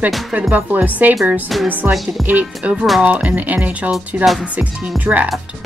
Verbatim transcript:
but for the Buffalo Sabres, he was selected eighth overall in the N H L two thousand sixteen draft.